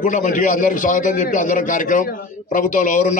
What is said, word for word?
మంచిగా అందరికి స్వాగతం చెప్పి అందరం కార్యక్రమం ప్రభుత్వంలో ఎవరున్నా